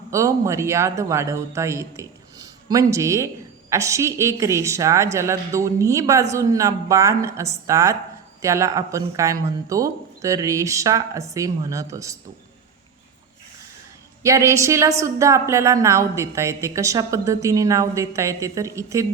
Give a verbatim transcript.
अमर्याद वाढवता येते. म्हणजे अशी एक रेषा ज्याला दोन्ही बाजूंना बाण असतात त्याला आपण काय म्हणतो तर रेषा असे म्हणत असतो. या रेषेला सुद्धा आपल्याला नाव देता येते. कशा पद्धतीने नाव देता येते तर इथे